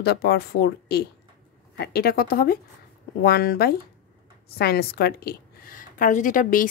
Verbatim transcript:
To the power four এ, আর এটা কত হবে ওয়ান বাই সাইন স্কোয়ার এ। কারো যদি এটা বেস